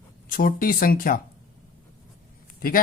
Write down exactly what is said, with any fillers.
छोटी संख्या, ठीक है।